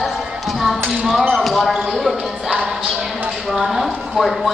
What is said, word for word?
Now tomorrow, Waterloo against Adam Chan of Toronto, court one.